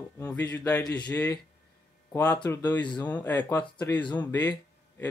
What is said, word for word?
um vídeo da L G quatro dois um, é, quatro três um B.